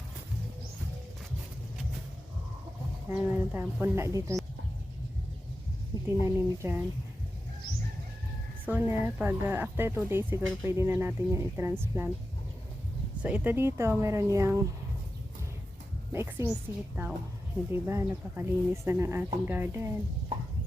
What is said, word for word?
Ayan, meron tayong punla dito. Itinanim dyan. So, na, pag uh, after two days siguro pwede na natin yung i-transplant. So, ito dito, meron yung maiksing sitaw. Diba? Napakalinis na ng ating garden.